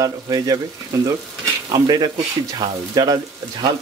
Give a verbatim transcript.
হয়ে যাবে সুন্দর। আমরা এটা করছি ঝাল, যারা ঝাল